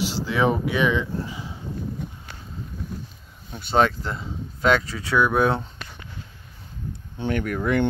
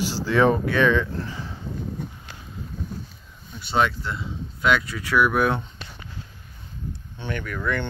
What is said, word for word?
This is the old Garrett. Looks like the factory turbo. Maybe a ring